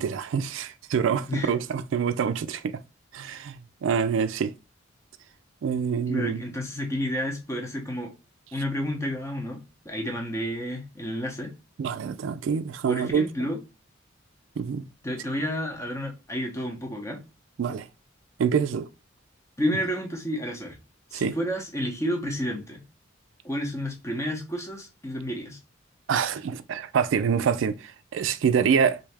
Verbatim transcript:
Tira, es broma, me gusta, me gusta mucho Trivial. Eh, sí. Claro, Eh, entonces aquí la idea es poder hacer como una pregunta cada uno. Ahí te mandé el enlace. vale, lo tengo aquí, Por déjame abrir. ejemplo, Ujú. te, te voy a, a dar una, hay de todo un poco acá. Vale. Empiezas tú. Primera pregunta, sí, al azar. Si Sí. fueras elegido presidente, ¿cuáles son las primeras cosas que cambiarías? Ah, fácil, es muy fácil. Es, quitaría